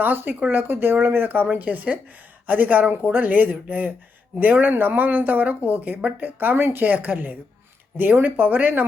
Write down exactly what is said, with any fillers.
నాస్తికులకు దేవుళ్ళ మీద కామెంట్ చేసే అధికారం కూడా లేదు. దేవుళ్ళని నమ్మనంత వరకు ఓకే, బట్ కామెంట్ చేయక్కర్లేదు. దేవుని పవరే నమ్మ